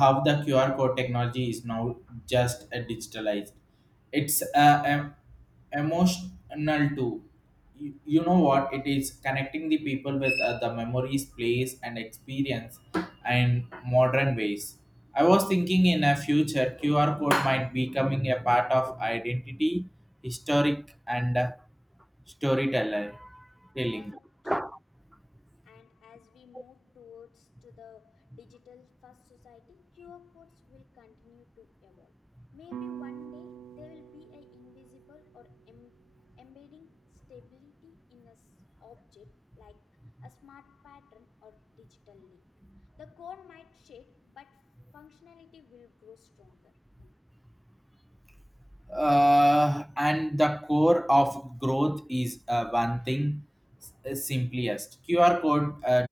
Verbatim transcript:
how the Q R code technology is now just a digitalized. It's a, a emotional too. You, you know what it is connecting the people with uh, the memories, place, and experience in modern ways. I was thinking in a future Q R code might becoming a part of identity, historic, and uh, storyteller telling. And as we move towards to the digital first society, Q R codes will continue to evolve. Maybe one day they will be a invisible or em- embedding stability in a s- object like a smart pattern or digital link. The code might shake, but functionality will grow stronger. Uh, and the core of growth is uh, one thing, s- simplest Q R code uh,